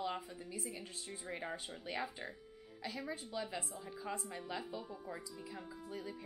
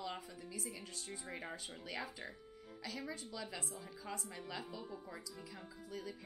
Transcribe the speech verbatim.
off of the music industry's radar shortly after. A hemorrhaged blood vessel had caused my left vocal cord to become completely